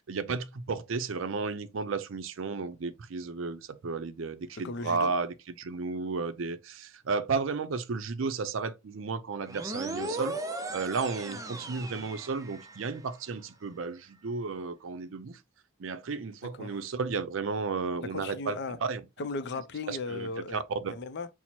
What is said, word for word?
Il n'y a pas de coup porté, c'est vraiment uniquement de la soumission, donc des prises, euh, ça peut aller des, des clés de bras, des clés de genoux, euh, des euh, pas vraiment parce que le judo ça s'arrête plus ou moins quand l'adversaire est mis au sol. Euh, là on continue vraiment au sol, donc il y a une partie un petit peu bah, judo euh, quand on est debout, mais après une fois qu'on est au sol, il y a vraiment euh, on n'arrête pas de combat. Et on... Comme le grappling, euh, quelqu'un hors de... M M A.